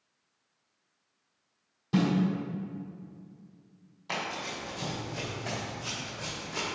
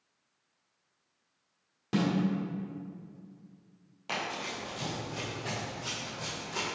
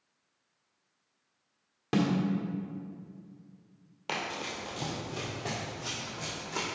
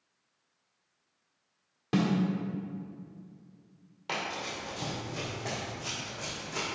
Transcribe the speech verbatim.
(no speech)